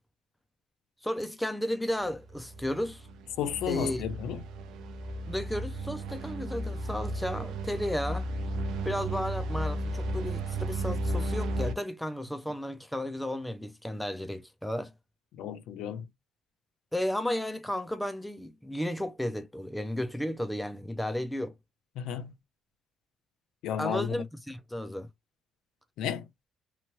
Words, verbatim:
Sonra İskender'i bir daha ısıtıyoruz. Sosunu nasıl Ee, yapıyoruz? Döküyoruz. Sos da kanka zaten salça, tereyağı, biraz baharat maharat. Çok böyle ekstra bir sos, sosu yok ya. Tabii kanka sos onlarınki kadar güzel olmuyor bir İskenderci'deki kadar. Ne olsun canım. Ee, ama yani kanka bence yine çok lezzetli oluyor. Yani götürüyor tadı yani idare ediyor. Hı hı. Ya Anladın değil mi vallahi nasıl yaptığınızı? ne?